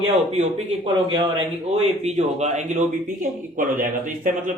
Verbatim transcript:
गया, OP OP के equal हो गया और एंगल ओ ए पी जो होगा एंगल ओ बी पी के इक्वल हो जाएगा। तो इससे मतलब